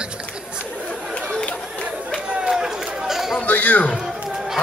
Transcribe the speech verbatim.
From the U.